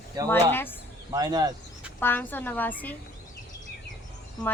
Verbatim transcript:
minus minus पाँच सौ नवासी